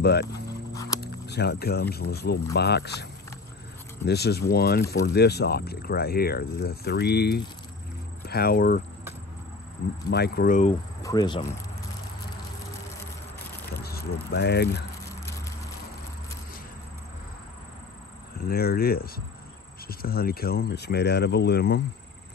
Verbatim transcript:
But that's how it comes in this little box. This is one for this object right here, the three power micro prism. Comes this little bag. And there it is. It's just a honeycomb. It's made out of aluminum.